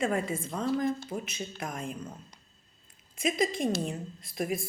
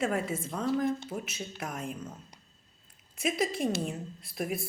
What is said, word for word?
Давайте з вами почитаємо. Цитокінін – сто відсотків